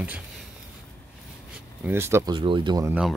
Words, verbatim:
I mean, this stuff was really doing a number.